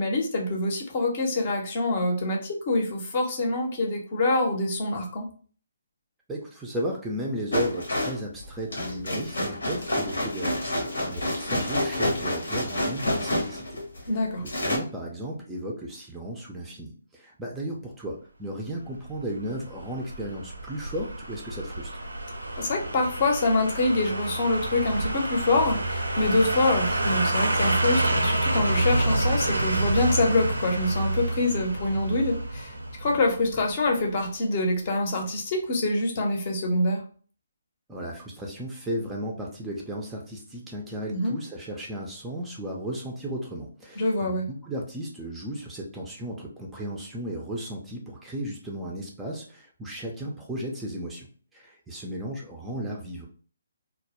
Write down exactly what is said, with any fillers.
Minimalistes, elles peuvent aussi provoquer ces réactions, heu, automatiques ou il faut forcément qu'il y ait des couleurs ou des sons marquants? Bah écoute, faut savoir que même les œuvres très abstraites ou minimalistes hein, peuvent provoquer des réactions, car notre cerveau cherche des repères même dans la simplicité. Le D'accord. silence, par exemple, évoque le silence ou l'infini. Bah, d'ailleurs, pour toi, ne rien comprendre à une œuvre rend l'expérience plus forte ou est-ce que ça te frustre? C'est vrai que parfois ça m'intrigue et je ressens le truc un petit peu plus fort, mais d'autres fois, heu, bon, c'est vrai que ça me frustre, surtout quand je cherche un sens et que je vois bien que ça bloque, quoi. Je me sens un peu prise, heu, pour une andouille. Tu crois que la frustration, elle fait partie de l'expérience artistique ou c'est juste un effet secondaire? Alors, la frustration fait vraiment partie de l'expérience artistique, hein, car elle Mmh. pousse à chercher un sens ou à ressentir autrement. Je vois, Donc, ouais. beaucoup d'artistes jouent sur cette tension entre compréhension et ressenti pour créer justement un espace où chacun projette ses émotions. Et ce mélange rend l'art vivant.